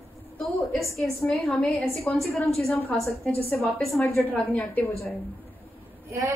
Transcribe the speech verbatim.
तो इस केस में हमें ऐसी कौन सी गर्म चीजें हम खा सकते हैं जिससे वापस हमारी जठराग्नि एक्टिव हो जाएगी?